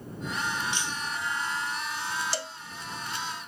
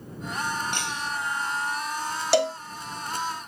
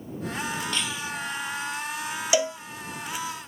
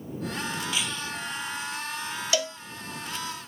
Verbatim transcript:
(no speech)